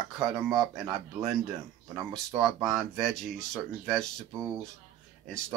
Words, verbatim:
I cut them up and I blend them. But I'm going to start buying veggies, certain vegetables, and start